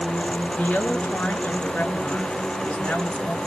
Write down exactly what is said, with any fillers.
The yellow twine of the red rock is now its own